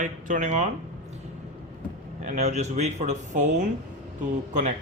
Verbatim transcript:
Light turning on, and I'll just wait for the phone to connect.